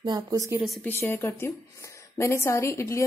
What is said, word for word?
मैं आपको इसकी रेसिपी शेयर करती हूँ। मैंने सारी इडलियाँ